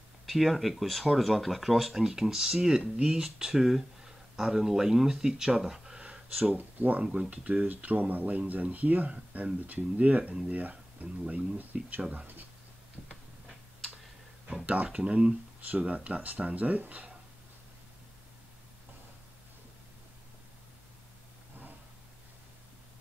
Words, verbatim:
here it goes horizontal across, and you can see that these two are in line with each other. So what I'm going to do is draw my lines in here, in between there and there, in line with each other. I'll darken in so that that stands out.